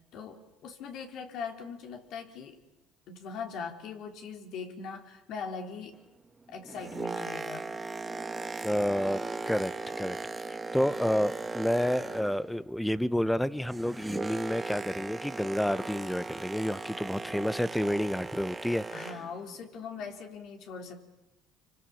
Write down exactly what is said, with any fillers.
तो उसमें देख रखा है, तो मुझे लगता है कि वहाँ जाके वो चीज़ देखना मैं अलग ही एक्साइटमेंट देगा। Correct correct. तो अ, मैं अ, ये भी बोल रहा था कि हम लोग इवनिंग में क्या करेंगे कि गंगा आरती एंजॉय कर लेंगे, जो की तो बहुत फेमस है, त्रिवेणी घाट पे होती है। हाँ, उसे तो हम वैसे भी नहीं छोड़ सकते।